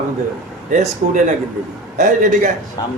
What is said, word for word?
আমাদের এ স্কুলে লাগিয়ে দিবি এই এদিকে সামনে